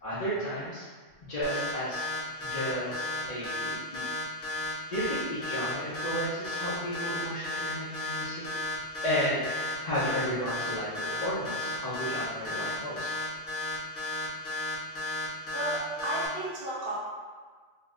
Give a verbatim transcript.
Other times, just as just a do you think the genre influences how we emotionally connect to music? And have you ever gone to live performance? How do genre like most? Well, I've been to a couple.